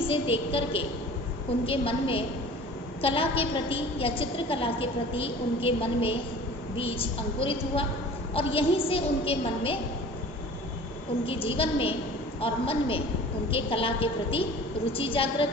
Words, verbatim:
इसे देख कर के उनके मन में कला के प्रति या चित्रकला के प्रति उनके मन में बीज अंकुरित हुआ और यहीं से उनके मन में, उनके जीवन में और मन में उनके कला के प्रति रुचि जागृत